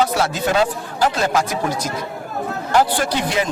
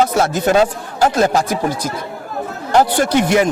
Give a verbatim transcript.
La différence entre les partis politiques, entre ceux qui viennent